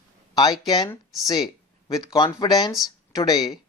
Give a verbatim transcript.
I can say with confidence today